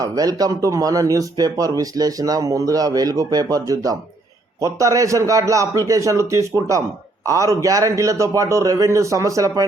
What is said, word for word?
Welcome to మన news paper విశ్లేషణ. ముందుగా వెలుగు పేపర్ చూద్దాం. కొత్త రేషన్ కార్డుల అప్లికేషన్లు తీసుకుంటాం. ఆరు గ్యారంటీలతో పాటు రెవెన్యూ సమస్యలపై